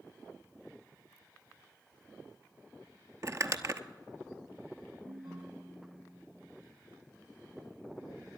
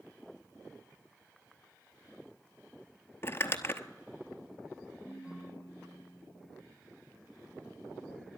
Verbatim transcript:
(no speech)